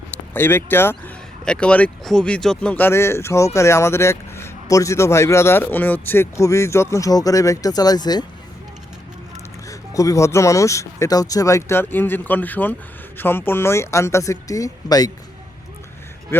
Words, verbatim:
এই ব্যাগটা একেবারে খুবই যত্নকারে সহকারে আমাদের এক পরিচিত ভাই ব্রাদার, উনি হচ্ছে খুবই যত্ন সহকারে ব্যাগটা চালাইছে, খুবই ভদ্র মানুষ। এটা হচ্ছে বাইকটার ইঞ্জিন কন্ডিশন সম্পূর্ণই আনটাচ একটি বাইক।